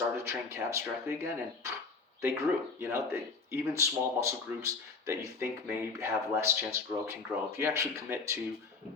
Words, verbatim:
started training calves directly again, and they grew. You know, they, even small muscle groups that you think may have less chance to grow can grow. If you actually commit to